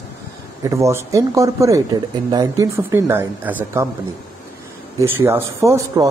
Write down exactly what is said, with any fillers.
It was incorporated in nineteen fifty-nine as a company. Asia's first cross